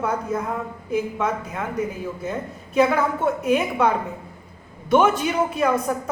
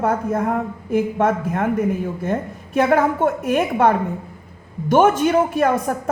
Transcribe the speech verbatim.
बात यहाँ एक बात ध्यान देने योग्य है कि अगर हमको एक बार में दो जीरो की आवश्यकता